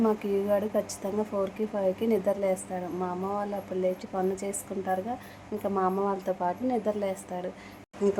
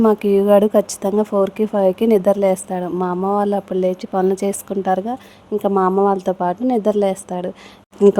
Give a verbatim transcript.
మా క్యూగాడు ఖచ్చితంగా ఫోర్కి ఫైవ్కి నిద్రలేస్తాడు. మా అమ్మ వాళ్ళు అప్పుడు లేచి పనులు చేసుకుంటారుగా, ఇంకా మా అమ్మ వాళ్ళతో పాటు నిద్రలేస్తాడు. ఇంకా